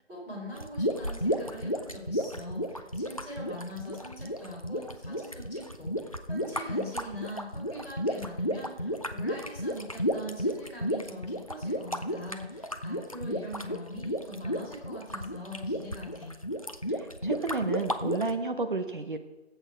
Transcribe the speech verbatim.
꼭 만나보고 싶다는 생각을 해본 적 있어. 실제로 만나서 산책도 하고 사진도 찍고 현지 간식이나 커피도 함께 나누면 온라인에서 느꼈던 친밀감이 더 깊어질 것 같아. 앞으로 이런 경험이 더 많아질 것 같아서 기대가 돼. 최근에는 온라인 협업을 계기,